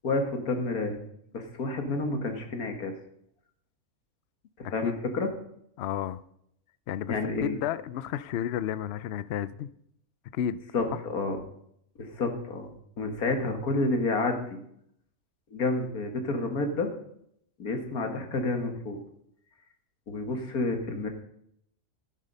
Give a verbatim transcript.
واقف قدام مراية، بس واحد منهم ما كانش فيه انعكاس. انت فاهم اكيد. الفكرة؟ اه يعني بس يعني اكيد ايه؟ ده النسخة الشريرة اللي هي ملهاش انعكاس دي. اكيد بالظبط صح. اه. بالظبط اه، ومن ساعتها كل اللي بيعدي جنب بيت الرماد ده بيسمع ضحكة جاية من فوق، وبيبص في المراية.